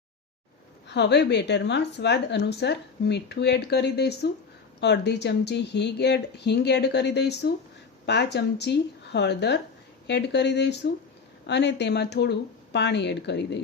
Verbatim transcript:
હવે બેટરમાં સ્વાદ અનુસાર મીઠું એડ કરી દઈશું, અડધી ચમચી હિંગ એડ હિંગ એડ કરી દઈશું, પાંચ ચમચી હળદર એડ કરી દઈશું અને તેમાં થોડું પાણી એડ કરી દઈશું.